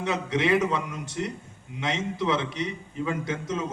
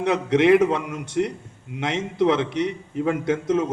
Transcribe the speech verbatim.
grade one నుంచి ninth వరకు even టెన్త్లో